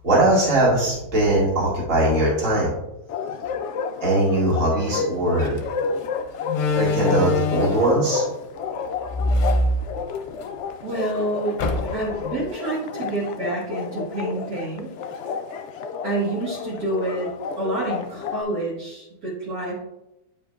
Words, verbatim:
What else has been occupying your time? Any new hobbies or rekindled old ones? Well, I've been trying to get back into painting. I used to do it a lot in college, but life